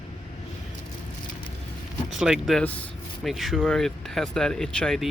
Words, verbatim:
It's like this. Make sure it has that H I D